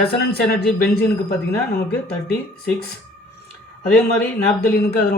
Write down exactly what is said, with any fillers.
Resonance energy பென்சீனுக்கு பார்த்திங்கன்னா நமக்கு thirty six. அதே மாதிரி நாப்தலீனுக்கு அதனோட